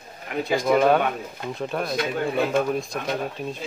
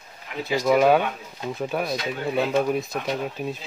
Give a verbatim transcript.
গলার অংশটা এটা কিন্তু লম্বা করে স্ট্রেট থাকবে একটা জিনিস